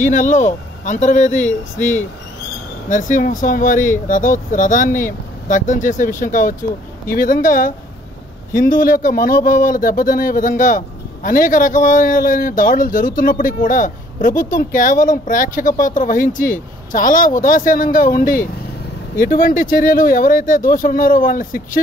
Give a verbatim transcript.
ఈ నెలలో అంతర్వేది శ్రీ నరసింహస్వామి వారి రథ రథాన్ని దగ్ధం చేసే విషయం కావచ్చు. ఈ విధంగా హిందువుల యొక్క మనోభావాలు దెబ్బతినే విధంగా అనేక రకాలైన దాడులు జరుగుతున్నప్పటికీ కూడా ప్రభుత్వం కేవలం ప్రేక్షక పాత్ర వహించి చాలా ఉదాసీనంగా ఉండి ఎటువంటి చర్యలు ఎవరైతే దోషులు ఉన్నారో వాళ్ళని శిక్ష